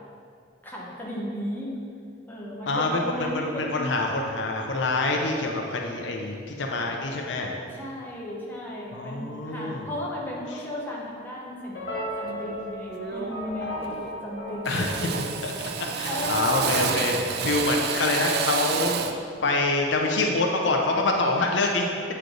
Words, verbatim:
ไขคดีนี้เออมันอ่าเป็นเป็นเป็นเป็นคนหาคนหาคนร้ายที่เกี่ยวกับคดีไอ้ที่จะมาไอ้นี่ใช่ไหมใช่ใช่อ๋เป็นค่ะอเพราะว่ามันเป็นผู้เชี่ยวชาญทางด้านสัญญาซัมติงไอ้ illuminati something อ่าโอเคโอเคฟิลเหมือนอะไรนะเขาไปดาวินชีโค้ดมาก่อนเขาก็มาต่อเรื่องนี้